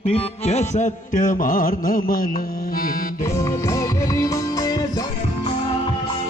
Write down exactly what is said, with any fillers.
നിത്യ സത്യമാർന്ന മല